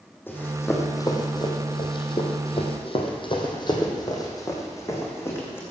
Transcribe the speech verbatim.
(no speech)